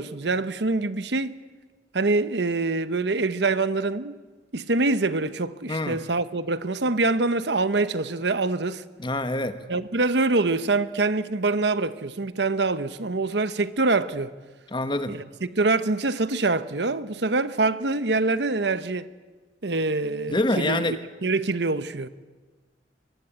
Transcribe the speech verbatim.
Yani bu şunun gibi bir şey. Hani e, böyle evcil hayvanların istemeyiz de böyle çok işte Hı. sağa sola bırakılması ama bir yandan da mesela almaya çalışırız ve alırız. Ha evet. Yani biraz öyle oluyor. Sen kendini barınağa bırakıyorsun, bir tane daha alıyorsun ama o sefer sektör artıyor. Anladım. Yani sektör artınca satış artıyor. Bu sefer farklı yerlerden enerji e, Değil mi? kirliliği, Yani çevre kirliliği oluşuyor.